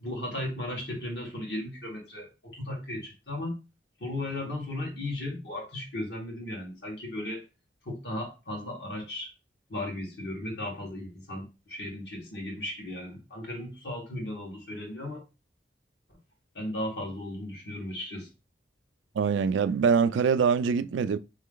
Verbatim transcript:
Bu Hatay-Maraş depreminden sonra yirmi kilometre otuz dakikaya çıktı ama son olaylardan sonra iyice bu artışı gözlemledim yani. Sanki böyle çok daha fazla araç var gibi hissediyorum ve daha fazla insan bu şehrin içerisine girmiş gibi yani. Ankara'nın nüfusu altı milyon olduğu söyleniyor ama ben daha fazla olduğunu düşünüyorum açıkçası. Aynen. Ya ben Ankara'ya daha önce gitmedim.